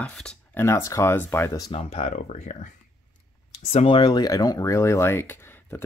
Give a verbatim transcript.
left, and that's caused by this numpad over here. Similarly, I don't really like